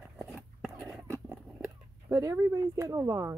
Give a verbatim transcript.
But everybody's getting along.